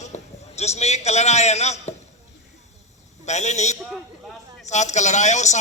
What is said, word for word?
जिसमें ये कलर आया ना, पहले नहीं साथ कलर आया और